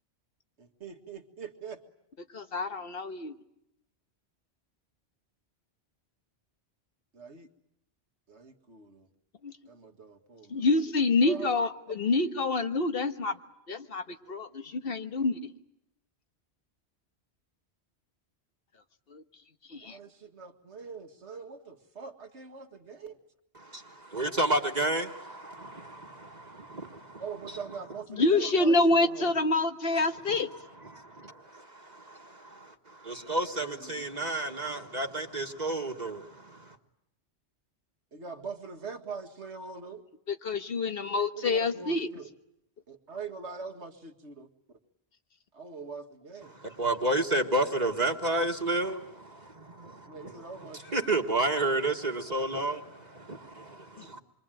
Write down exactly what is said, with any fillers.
Because I don't know you. Nah, he, nah, he cool though. That's my dog Paul. You see, Nico, Nico and Lou, that's my, that's my big brothers. You can't do me that. The fuck you can't. Oh, that shit not playing, son. What the fuck? I can't watch the game. When you talking about the game? Oh, but y'all got most of the You shouldn't have went to the Motel Six. The score seventeen nine now. I think they scored though. They got Buffy the Vampire Slayer on though. Because you in the Motel Six. I ain't gonna lie, that was my shit too though. I don't wanna watch the game. That boy, boy, you said Buffy the Vampire Slayer? Yeah, you know that was my shit. Boy, I ain't heard that shit in so long.